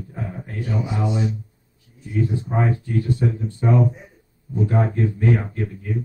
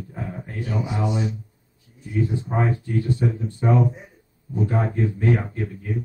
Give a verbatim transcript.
uh, A L Allen, Jesus Christ. Jesus said it himself, what God gives me, I'm giving you.